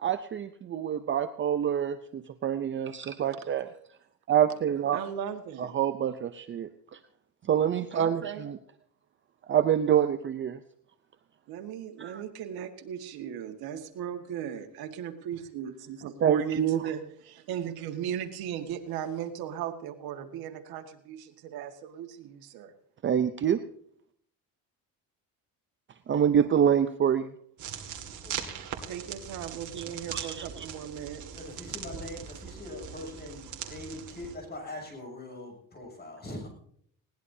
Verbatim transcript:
I treat people with bipolar, schizophrenia, stuff like that. I've seen I love that. a whole bunch of shit. So let me find okay. you. I've been doing it for years. Let me let me connect with you. That's real good. I can appreciate you supporting into the in the community and getting our mental health in order, being a contribution to that. Salute to you, sir. Thank you. I'm gonna get the link for you. Take your time. We'll be in here for a couple more minutes. If you see my name, if you see a person named David Kidd, that's my actual real profile.